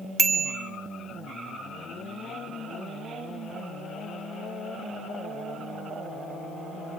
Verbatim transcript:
(no speech)